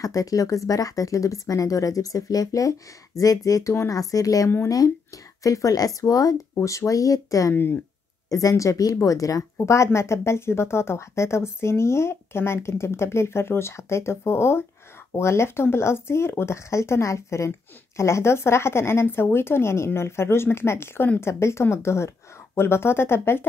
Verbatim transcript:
حطيت له كزبرة، حطيت له دبس بندورة، دبس فليفلة، زيت زيتون، عصير ليمونة، فلفل أسود، وشوية زنجبيل بودرة. وبعد ما تبلت البطاطا وحطيتها بالصينية كمان كنت متبلة الفروج حطيته فوقهم وغلفتهم بالقصدير ودخلتهم على الفرن. هلا هدول صراحة انا مسويتهم يعني انه الفروج مثل ما قلت لكم متبلتهم الظهر، والبطاطا تبلتها